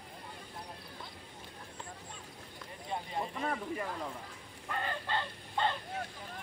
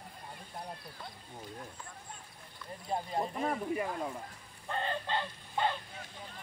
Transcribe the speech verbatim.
उतना धुक जाएगा लौड़ा।